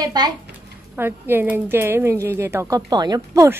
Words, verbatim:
拜拜。我認認姐，面住姐度個磅一磅